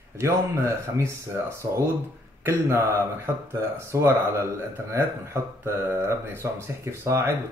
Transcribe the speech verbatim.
اليوم خميس الصعود، كلنا بنحط الصور على الانترنت، بنحط ربنا يسوع المسيح كيف صاعد